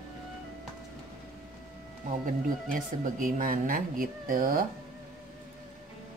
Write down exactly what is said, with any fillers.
mau gendutnya sebagaimana gitu.